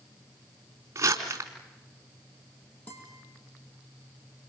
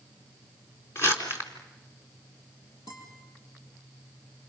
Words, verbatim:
(no speech)